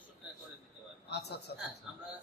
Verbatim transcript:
আচ্ছা আচ্ছা আমরা